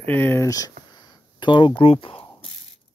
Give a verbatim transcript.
is Toro Group